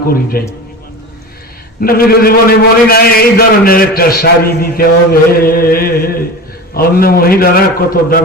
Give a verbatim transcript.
করি নাই, নবীর জীবনে বলি নাই এই ধরনের একটা শাড়ি দিতে হবে। অন্য মহিলারা কত দাম